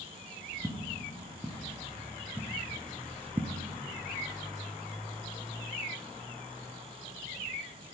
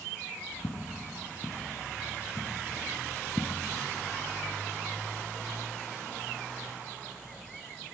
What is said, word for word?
(no speech)